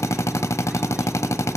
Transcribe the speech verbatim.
(no speech)